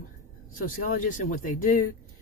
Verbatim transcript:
sociologists and what they do.